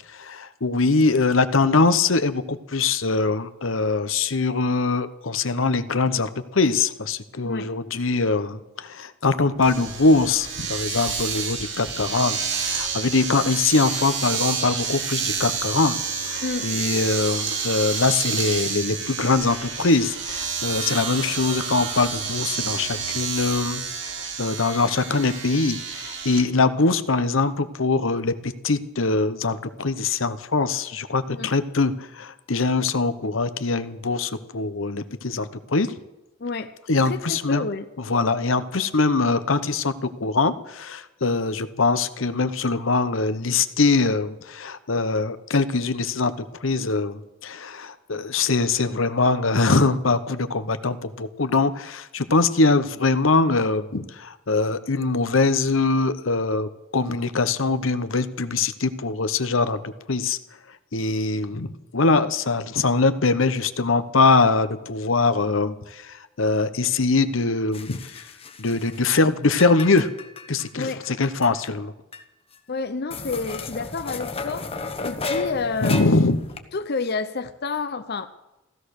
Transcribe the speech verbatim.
Oui, euh, la tendance est beaucoup plus euh, euh, sur euh, concernant les grandes entreprises parce Oui, qu'aujourd'hui, euh, quand on parle de bourse, par exemple au niveau du CAC quarante, on veut dire quand ici en France, par exemple, on parle beaucoup plus du CAC quarante. mm, Et euh, euh, là, c'est les, les, les plus grandes entreprises. Euh, c'est la même chose quand on parle de bourse dans chacune, euh, dans, dans chacun des pays. Et la bourse, par exemple, pour euh, les petites euh, entreprises ici en France, je crois que très mm, peu déjà elles sont au courant qu'il y a une bourse pour les petites entreprises. ouais. Et en Très très plus peu, même, ouais. voilà, et en plus même euh, quand ils sont au courant, euh, je pense que même seulement euh, lister euh, euh, quelques-unes de ces entreprises, euh, euh, c'est, c'est vraiment euh, un parcours de combattant pour beaucoup. Donc, je pense qu'il y a vraiment euh, euh, une mauvaise euh, communication ou bien une mauvaise publicité pour ce genre d'entreprise. Et voilà, ça, ça ne leur permet justement pas de pouvoir euh, euh, essayer de, de, de, de faire, de faire mieux que ce qu'ils Ouais. ce qu'elles font actuellement. Ouais, non, c'est, je suis d'accord avec toi. Et puis, euh, surtout qu'il y a certains, enfin,